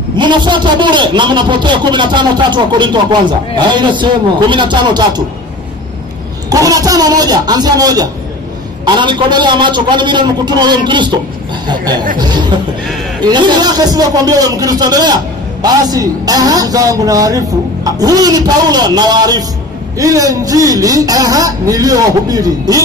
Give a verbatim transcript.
Mnafuata bure na mnapotea. kumi na tano tatu wa Korinto wa kwanza. Eh, inasema kumi na tano tatu. kumi na tano moja, anzia moja. Ananikodolea macho, kwani mimi nimekutuma wewe Mkristo? Ile yake sio kuambia wewe Mkristo, endelea. Basi ndugu zangu na waarifu, huyu ni Paulo na waarifu ile injili niliyowahubiri.